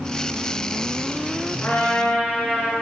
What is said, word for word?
(no speech)